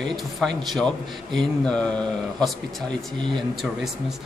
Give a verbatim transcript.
To find job in uh, hospitality and tourism.